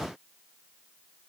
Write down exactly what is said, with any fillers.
(no speech)